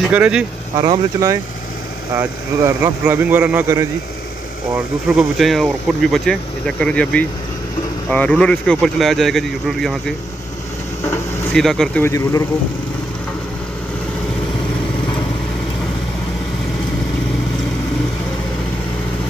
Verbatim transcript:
करें जी, आराम से चलाएं, रफ ड्राइविंग वगैरह ना करें जी, और दूसरों को बचाएं और खुद भी बचें। ये चेक करें जी, अभी रूलर इसके ऊपर चलाया जाएगा जी। रूलर यहाँ से सीधा करते हुए जी रूलर को,